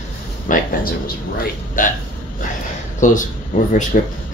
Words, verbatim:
Mike Benzer was right. That close reverse grip